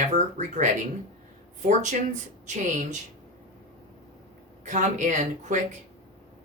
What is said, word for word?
never regretting. Fortunes change, come in quick